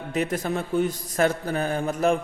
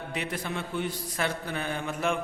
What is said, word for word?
देते समय कोई शर्त मतलब